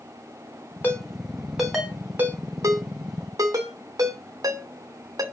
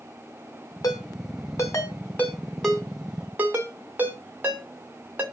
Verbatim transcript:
(no speech)